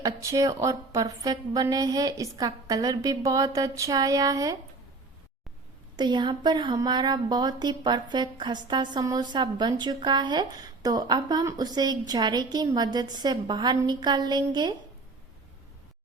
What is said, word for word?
अच्छे और परफेक्ट बने हैं। इसका कलर भी बहुत अच्छा आया है। तो यहाँ पर हमारा बहुत ही परफेक्ट खस्ता समोसा बन चुका है। तो अब हम उसे एक झारे की मदद से बाहर निकाल लेंगे।